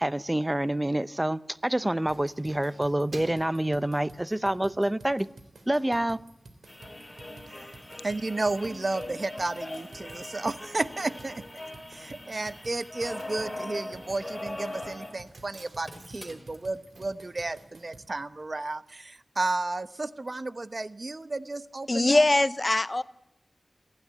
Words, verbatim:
Haven't seen her in a minute. So I just wanted my voice to be heard for a little bit, and I'm going to yield the mic because it's almost eleven thirty. Love y'all. And you know we love the heck out of you too. So, and it is good to hear your voice. You didn't give us anything funny about the kids, but we'll we'll do that the next time around. Uh, Sister Rhonda, was that you that just opened? Yes, up? I.